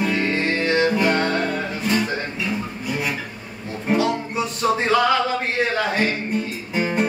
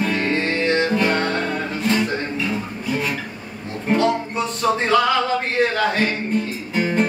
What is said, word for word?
Un concorso di la via la gente